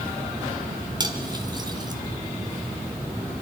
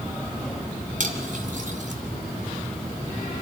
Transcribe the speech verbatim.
(no speech)